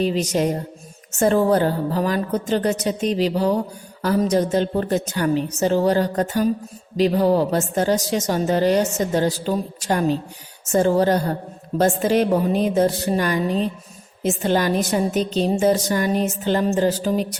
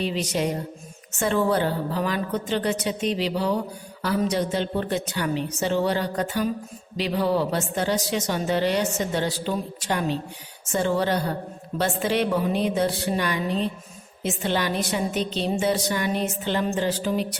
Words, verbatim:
विषय सरोवरः भवान् कुत्र गच्छति विभव अहं जगदलपुर गच्छामि। सरोवरः कथं विभव बस्तरस्य सौन्दर्यस्य द्रष्टुम् इच्छामि। सरोवरः बस्तरे बहूनि दर्शनानि स्थलानि सन्ति किं दर्शनानि स्थलं द्रष्टुम् इच्छामि।